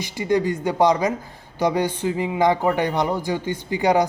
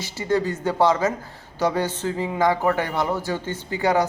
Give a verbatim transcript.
বৃষ্টিতে ভিজতে পারবেন, তবে সুইমিং না করাটাই ভালো, যেহেতু স্পিকার